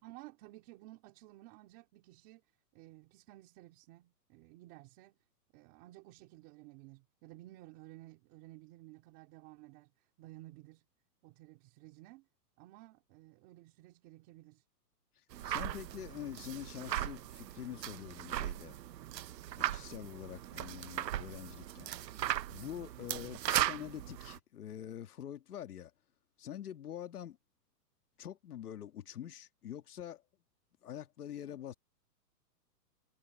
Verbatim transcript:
Ama tabii ki bunun açılımını ancak bir kişi e, psikanaliz terapisine e, giderse e, ancak o şekilde öğrenebilir. Ya da bilmiyorum öğrene, öğrenebilir mi, ne kadar devam eder, dayanabilir o terapi sürecine. Ama e, öyle bir süreç gerekebilir. Sen peki, e, senin şahsi fikrini soruyorum şeyde, kişisel olarak e, öğrencilikten. Bu e, psikanalitik e, Freud var ya, sence bu adam çok mu böyle uçmuş, yoksa ayakları yere bas